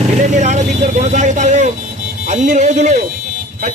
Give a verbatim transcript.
విలేని రాడ దీక్షలు కొనసాగుతాయో అన్ని రోజులు